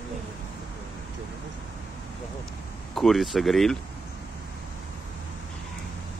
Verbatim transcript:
Курица гриль.